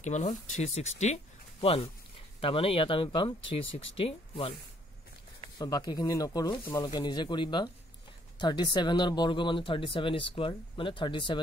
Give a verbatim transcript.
কিমান হল three sixty-one তাৰ মানে ইয়াত আমি পাম three sixty-one তো বাকি খিনি নকৰো তোমালোকে নিজে কৰিবা thirty-seven ৰ বৰ্গ মানে thirty-seven স্কয়াৰ মানে thirty-seven